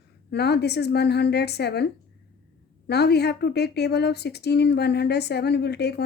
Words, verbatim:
Now this is one hundred seven. Now we have to take table of sixteen in one hundred seven. We will take